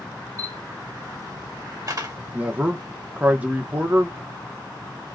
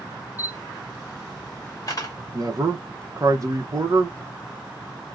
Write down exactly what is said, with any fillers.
Never, cried the reporter.